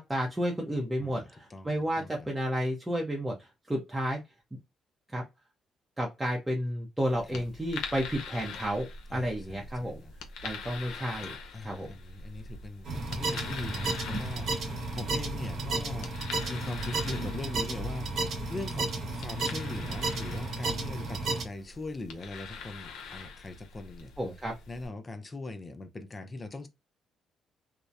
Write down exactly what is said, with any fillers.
ตาช่วยคนอื่นไปหมด ถูกต้องไม่ว่าจะเป็นอะไรช่วยไปหมด สุดท้าย ครับ กลับกลายเป็นตัวเราเองที่ไปผิดแผนเขา อะไรอย่างเงี้ยครับผม มันก็ไม่ใช่อาครับผม อันนี้ถือเป็นเรื่องที่ดีนะแล้วก็ผมเองเนี่ยก็มีความคิดเกี่ยวกับเรื่องนี้เนี่ยว่า เรื่องของความช่วยเหลือหรือว่าการที่เราจะตัดสินใจช่วยเหลืออะไรสักคนอ่าใครสักคนหนึ่งเนี่ย ผมครับ แน่นอนว่าการช่วยเนี่ยมันเป็นการที่เราต้อง